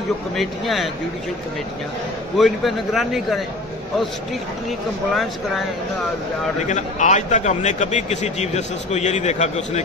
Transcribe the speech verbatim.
जो कमेटियां हैं जुडिशल कमेटियां वो इन पर निगरानी करें और स्ट्रिक्टली कंप्लायंस कराएं। लेकिन आज तक हमने कभी किसी चीफ जस्टिस को ये नहीं देखा कि उसने